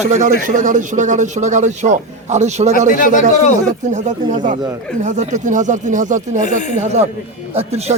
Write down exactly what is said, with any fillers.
টাকা আড়াইশো টাকা আড়াইশো টাকা আড়াইশো টাকা আড়াইশো আড়াইশো টাকা আড়াইশো টাকা তিন হাজার তিন হাজার তিন হাজার তিন হাজার তিন হাজার তিন হাজার তিন হাজার তিন হাজার একত্রিশশো